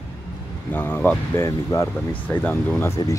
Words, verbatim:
No vabbè, mi guarda, mi stai dando una felicità.